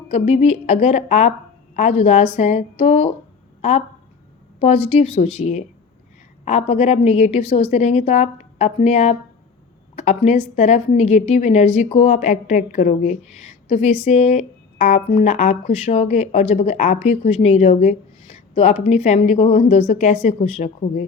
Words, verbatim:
कभी भी अगर आप आज उदास हैं तो आप पॉजिटिव सोचिए। आप अगर आप नेगेटिव सोचते रहेंगे तो आप अपने आप अपने तरफ नेगेटिव एनर्जी को आप अट्रैक्ट करोगे, तो फिर से आप ना आप खुश रहोगे, और जब अगर आप ही खुश नहीं रहोगे तो आप अपनी फैमिली को दोस्तों कैसे खुश रखोगे।